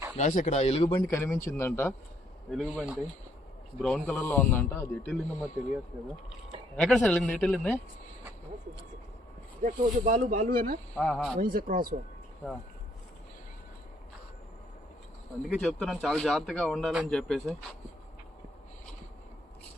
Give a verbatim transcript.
Guys ఇక్కడ ఎలుగుబంటి కనిపించిందంట. ఎలుగుబంటి బ్రౌన్ కలర్లో ఉందంట. అది ఎటు వెళ్ళిందో మరి తెలియట్లేదు. ఎక్కడ సార్ వెళ్ళింది? ఎటు వెళ్ళింది? देखो जो बालू बालू है ना, वहीं से क्रॉस हुआ. అందుకే చెప్తున్నాను చాలా జాగ్రత్తగా ఉండాలని చెప్పేసి.